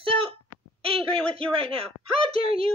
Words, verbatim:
so angry with you right now. How dare you?